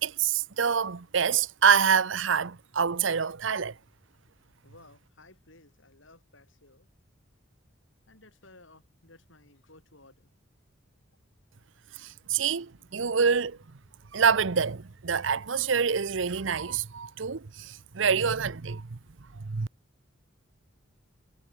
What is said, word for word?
It's the best I have had outside of Thailand. Wow, high praise. I love patio, and that's why uh, that's my go-to order. See, you will love it then. The atmosphere is really nice too, very authentic.